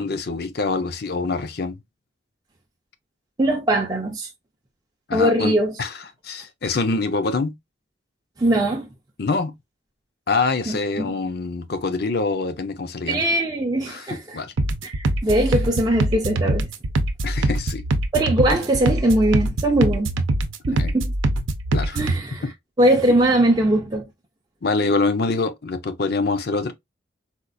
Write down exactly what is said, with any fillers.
¿Dónde se ubica o algo así? ¿O una región? En los pantanos o Ah, un- ríos. ¿es un hipopótamo? No. No. Ah, ya sé, un cocodrilo, depende cómo se le llame. Sí. Vale. De hecho, puse más difícil esta vez. Sí, Pero igual te saliste muy bien. Fue muy bueno. eh, claro. Fue extremadamente un gusto. Vale, igual lo mismo digo, después podríamos hacer otro.